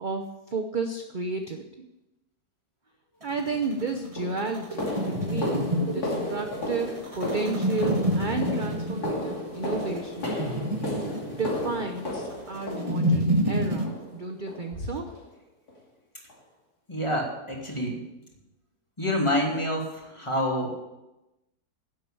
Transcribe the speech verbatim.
of focused creativity. I think this duality between destructive potential and transformative innovation defines our modern era. Don't you think so? Yeah, actually, you remind me of how